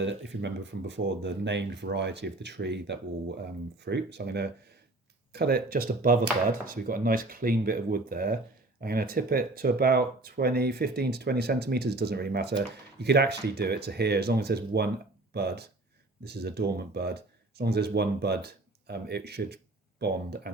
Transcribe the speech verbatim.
if you remember from before, the named variety of the tree that will um, fruit. So I'm going to cut it just above a bud, so we've got a nice clean bit of wood there. I'm going to tip it to about twenty, fifteen to twenty centimetres, doesn't really matter. You could actually do it to here, as long as there's one bud. This is a dormant bud. As long as there's one bud, um, it should bond and